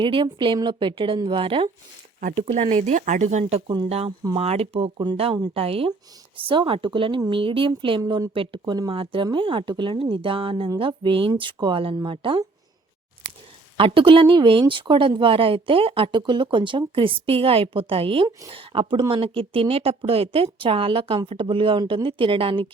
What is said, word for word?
Medium ఫ్లేమ్లో పెట్టడం ద్వారా అటుకులు అనేది అడుగంటకుండా మాడిపోకుండా ఉంటాయి. సో అటుకులని మీడియం ఫ్లేమ్లో పెట్టుకొని మాత్రమే అటుకులను నిదానంగా వేయించుకోవాలన్నమాట. అటుకులని వేయించుకోవడం ద్వారా అయితే అటుకులు కొంచెం క్రిస్పీగా అయిపోతాయి. అప్పుడు మనకి తినేటప్పుడు అయితే చాలా కంఫర్టబుల్గా ఉంటుంది తినడానికి.